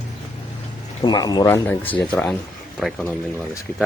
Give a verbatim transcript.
kemakmuran dan kesejahteraan perekonomian warga sekitar.